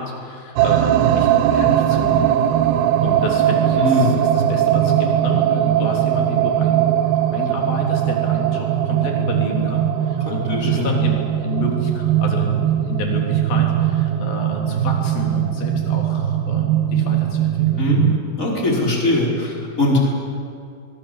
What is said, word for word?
Ähm, ich kann nicht so. Und das finde ich ist ist das Beste, was es gibt, ne? Du hast jemanden, den du ein einarbeitest, der deinen Job komplett übernehmen kann. Und du Praktisch, bist ja. dann in in Möglich also in der Möglichkeit, äh, zu wachsen und selbst auch, ähm, dich weiterzuentwickeln. Mhm. Okay, verstehe. Und